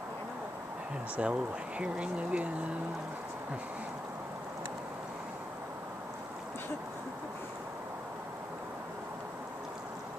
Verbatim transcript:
There's that little herring again.